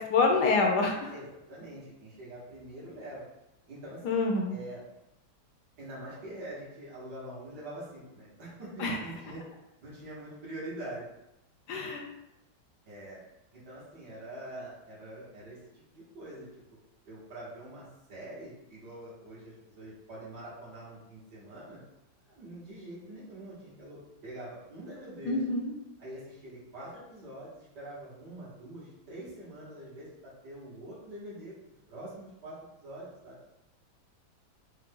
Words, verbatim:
for, leva. Exatamente, quem chegar primeiro leva. Então assim, Aham. eh, ainda mais que a gente alugava uma e levava cinco, né, então não tinha não tinha muito prioridade. É, então assim, era era era esse tipo de coisa, tipo, eu pra ver uma série, igual hoje as pessoas podem maratonar num fim de semana, ah, de jeito nenhum, eu tinha que alu pegava um DVD, Uhum. aí assistia ali quatro episódios, esperava uma, duas, três semanas às vezes pra ter o outro DVD com os próximos quatro episódios, sabe.